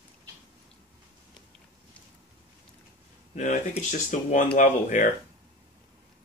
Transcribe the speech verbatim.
No, I think it's just the one level here.